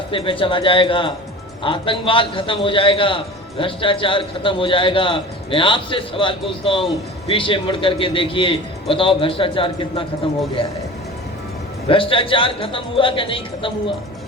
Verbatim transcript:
रास्ते पे चला जाएगा, आतंकवाद खत्म हो जाएगा, भ्रष्टाचार खत्म हो जाएगा। मैं आपसे सवाल पूछता हूँ, पीछे मुड़ करके देखिए, बताओ भ्रष्टाचार कितना खत्म हो गया है? भ्रष्टाचार खत्म हुआ कि नहीं खत्म हुआ?